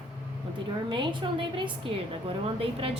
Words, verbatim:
Anteriormente eu andei pra esquerda, agora eu andei pra direita.